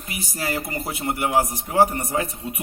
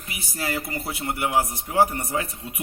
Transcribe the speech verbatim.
Пісня, яку ми хочемо для вас заспівати, називається «Гуцул».